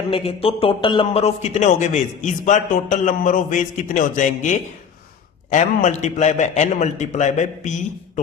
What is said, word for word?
करने के, तो टोटल नंबर ऑफ कितने हो गए वेज, इस बार टोटल नंबर ऑफ वेज कितने हो जाएंगे, M multiply by N multiply by P